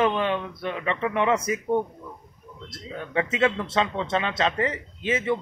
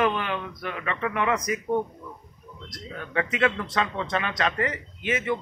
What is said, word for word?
doctor Naura Sheikh को व्यक्तिगत नुकसान पहुंचाना चाहते, ये जो